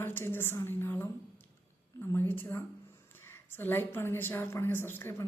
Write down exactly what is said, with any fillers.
Changes ஆனாலும் நான் மகிழ்ச்சி தான். ஸோ லைக் பண்ணுங்கள், ஷேர் பண்ணுங்கள், சப்ஸ்கிரைப் பண்ணுங்கள்.